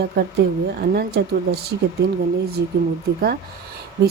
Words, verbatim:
करते हुए अनंत चतुर्दशी के दिन गणेश जी की मूर्ति का